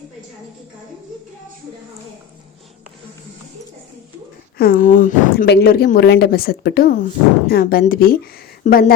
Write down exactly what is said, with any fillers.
ಬೆಂಗಳೂರಿಗೆ ಮೂರು ಗಂಟೆ ಬಸ್ ಹತ್ಬಿಟ್ಟು ಬಂದ್ವಿ. ಬಂದ